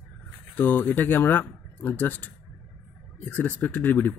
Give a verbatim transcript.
তো এটাকে আমরা জাস্ট এক্স এর রেসপেক্টে ডেরিভেটিভ